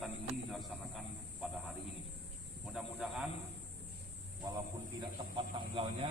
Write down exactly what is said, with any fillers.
ini dilaksanakan pada hari ini. Mudah-mudahan walaupun tidak tepat tanggalnya,